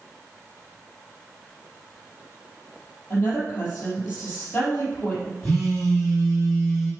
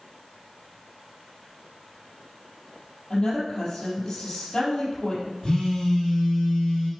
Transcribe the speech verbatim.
Another custom is to subtly point a